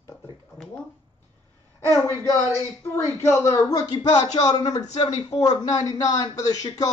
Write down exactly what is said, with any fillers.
Patrick Roy. And we've got a three-color rookie patch auto number seventy-four of ninety-nine for the Chicago